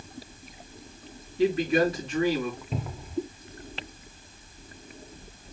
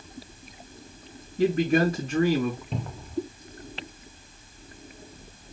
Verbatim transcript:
He had begun to dream of